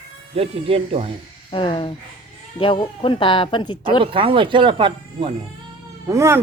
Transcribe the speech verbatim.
เดี๋ยวสิเรียนตัวให้เออเดี๋ยวคุณตาเพิ่นสิจุดเอาไปขังไว้สารพัดม่วนมัน